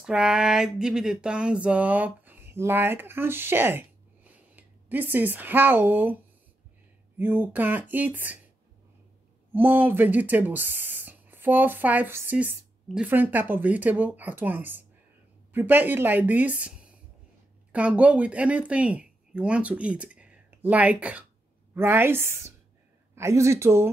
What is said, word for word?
subscribe, give it a thumbs up, like and share. This is how you can eat more vegetables, four, five, six different type of vegetable at once. Prepare it like this. Can go with anything you want to eat, like rice. I use it to